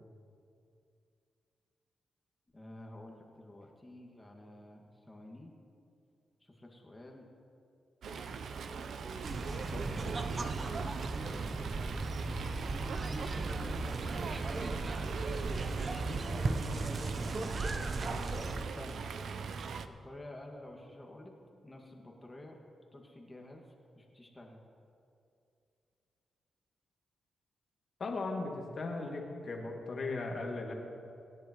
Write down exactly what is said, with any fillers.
أه هقول لك دلوقتي على ثواني. شوف لك سؤال. البطارية أقل لو الشاشة قلت، نفس البطارية تطفي الجهاز مش بتشتغل. طبعا بتستهلك بطارية أقل، لأ